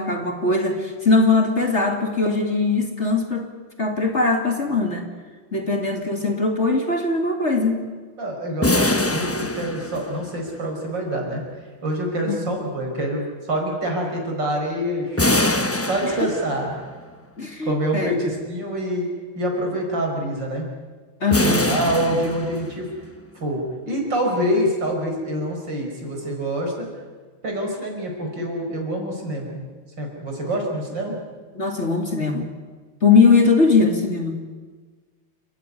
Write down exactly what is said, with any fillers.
com alguma coisa, se não for nada pesado, porque hoje é dia de descanso para ficar preparado para a semana. Dependendo do que você me propõe, a gente pode fazer alguma coisa. Ah, igual eu quero só, não sei se para você vai dar, né? Hoje eu quero só, eu quero só me enterrar dentro da areia, só descansar, comer um é. petisquinho e, e aproveitar a brisa, né? Ah, onde a gente for. E talvez, talvez, eu não sei se você gosta, pegar um cineminha, porque eu, eu amo o cinema. Sempre. Você gosta do cinema? Nossa, eu amo cinema. Por mim, eu ia todo dia no cinema.